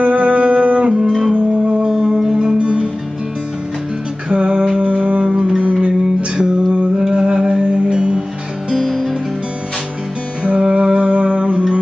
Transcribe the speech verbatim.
Come into the light. Come